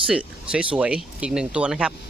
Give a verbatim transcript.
สึสวยๆอีกหนึ่งตัวนะครับ